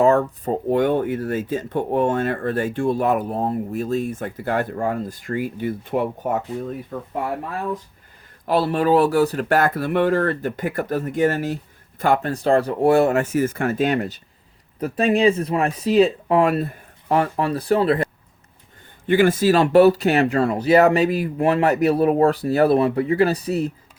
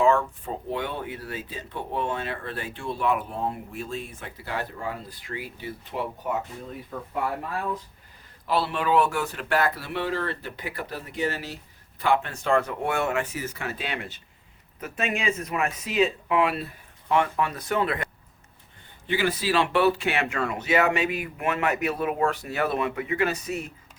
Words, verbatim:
starved for oil. Either they didn't put oil in it, or they do a lot of long wheelies, like the guys that ride in the street do the twelve o'clock wheelies for five miles. All the motor oil goes to the back of the motor. The pickup doesn't get any. Top end starts with oil, and I see this kind of damage. The thing is, is when I see it on on on the cylinder head, you're going to see it on both cam journals. Yeah, maybe one might be a little worse than the other one, but you're going to see